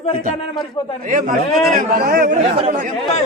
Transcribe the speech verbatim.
మర్చిపోతాను